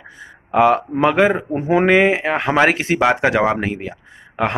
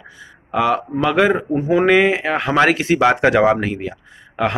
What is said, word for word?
आ, मगर उन्होंने हमारी किसी बात का जवाब नहीं दिया।